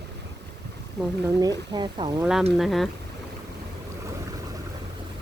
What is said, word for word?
มองตรงนี้แค่สองลำนะคะ